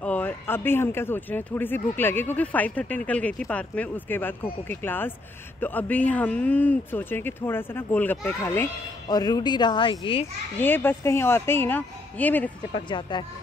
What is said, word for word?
और अभी हम क्या सोच रहे हैं, थोड़ी सी भूख लगी क्योंकि फाइव थर्टी निकल गई थी पार्क में, उसके बाद खो खो की क्लास। तो अभी हम सोच रहे हैं कि थोड़ा सा ना गोलगप्पे खा लें। और रूडी रहा ये ये बस कहीं आते ही ना ये मेरे से चिपक जाता है।